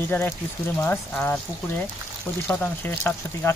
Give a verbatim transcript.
litre এক piece করে মাছ আর পুকুরে প্রতি শতাংশে সাতশো থেকে